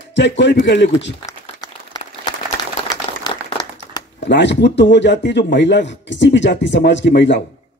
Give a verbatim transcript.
चाहे कोई भी कर ले कुछ। राजपूत तो वो जाति है जो महिला, किसी भी जाति समाज की महिला हो,